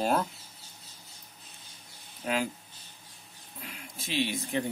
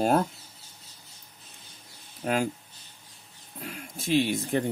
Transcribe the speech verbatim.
more. And she is getting